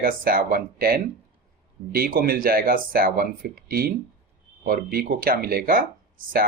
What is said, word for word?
seven ten, D को मिल जाएगा seven fifteen और बी को क्या मिलेगा